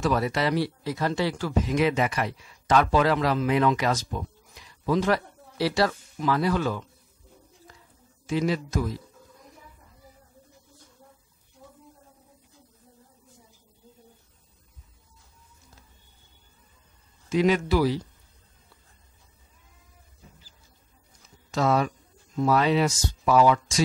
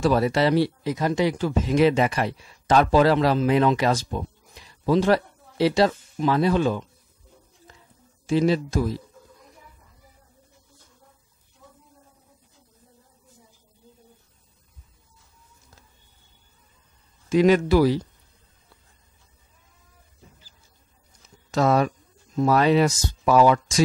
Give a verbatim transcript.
হতে পারে, তাই আমি এখানটা একটু ভেঙে দেখাই, তারপরে আমরা মেন অঙ্কে আসব। বন্ধুরা, এটার মানে হলো তিনের দুই তিনের দুই তার মাইনাস পাওয়ার থ্রি